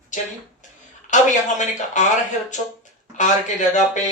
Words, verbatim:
चलिए अब यहां मैंने कहा आर है बच्चों, आर के जगह पे